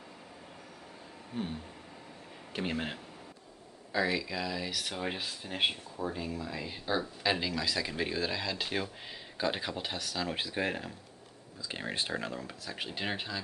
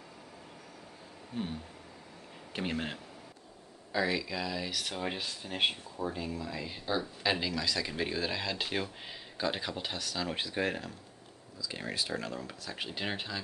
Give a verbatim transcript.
Hmm. Give me a minute. Alright guys, so I just finished recording my, or editing my second video that I had to do. Got a couple tests done, which is good. Um, I was getting ready to start another one, but it's actually dinner time.